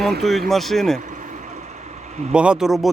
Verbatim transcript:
Монтують машини, багато роботи.